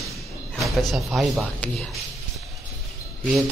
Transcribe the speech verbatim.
यहाँ पे सफाई बाकी है। ये